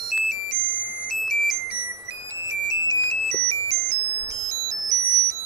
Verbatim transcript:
(no speech)